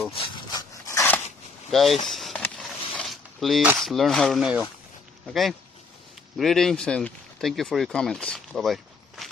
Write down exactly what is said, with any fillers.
guys, please learn how to nail. Okay, greetings and thank you for your comments. Bye bye.